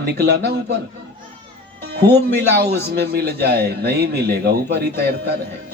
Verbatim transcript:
निकला ना ऊपर, खूब मिला उसमें मिल जाए, नहीं मिलेगा ऊपर ही तैरता रहेगा।